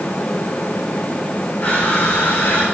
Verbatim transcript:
(no speech)